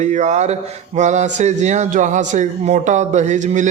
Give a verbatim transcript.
परिवार वाला से जिया जहाँ से मोटा दहेज मिले